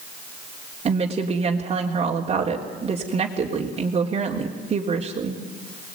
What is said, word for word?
And Mitya began telling her all about it, disconnectedly, incoherently, feverishly.